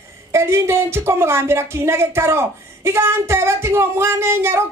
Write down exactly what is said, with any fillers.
Elinde nchiko mugambira kinage karo. Igante beti ngomwane nyaro